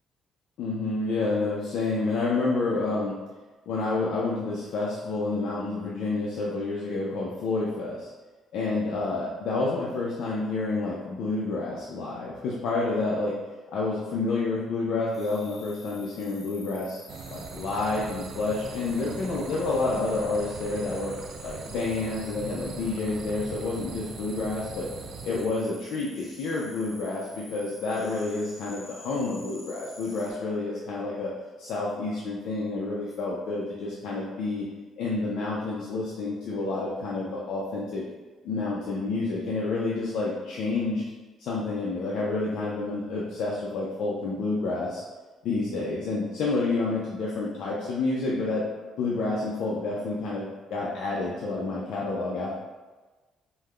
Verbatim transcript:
Mhm, yeah, no, same, and I remember, um, when I w I went to this festival in the mountains of Virginia several years ago called Floyd Fest, and, uh, that was my first time hearing, like, bluegrass live, 'cause prior to that, like, I was familiar with bluegrass, but that was my first time just hearing bluegrass, like, live in the flesh, and there've been a there were a lot of other artists there that were, like, bands, and they had, like, D Js there, so it wasn't just bluegrass, but it was a treat to hear bluegrass because that really is kind of the home of bluegrass. Bluegrass really is kind of like a southeastern thing. It really felt good to just kind of be in the mountains listening to a lot of kind of authentic mountain music, and it really just like changed something in me. Like I really kind of am obsessed with like folk and bluegrass these days. And similar, you know, I'm into different types of music, but that bluegrass and folk definitely kind of got added to like my catalog